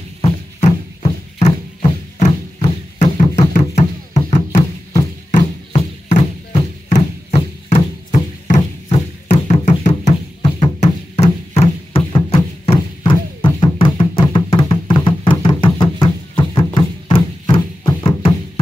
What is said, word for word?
(no speech)